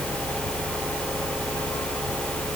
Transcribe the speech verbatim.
(no speech)